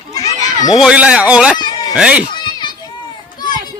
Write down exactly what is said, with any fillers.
摸摸一来呀，哦来，哎。